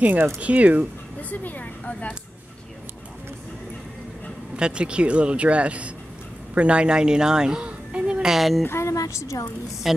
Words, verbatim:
Speaking of cute. This would be nice. Oh, that's really cute. That's a cute little dress for nine ninety-nine. And they would and kind of match the jellies. And